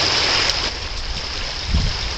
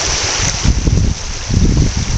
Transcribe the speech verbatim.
(no speech)